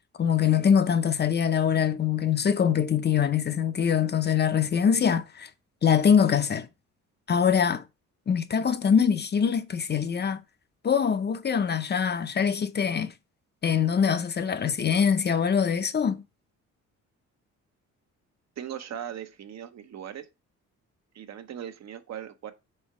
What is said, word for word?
como que no tengo tanta salida laboral, como que no soy competitiva en ese sentido, entonces la residencia la tengo que hacer. Ahora, me está costando elegir la especialidad. ¿Vos, vos qué onda? ¿Ya, ya elegiste en dónde vas a hacer la residencia o algo de eso? Tengo ya definidos mis lugares y también tengo definidos cuál, cuál